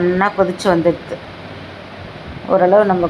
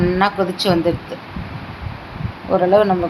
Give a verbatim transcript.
நல்லா கொதித்து வந்துடுது. ஓரளவு நம்ம